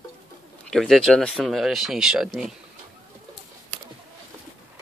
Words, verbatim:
Jak widać, że one są jaśniejsze od niej.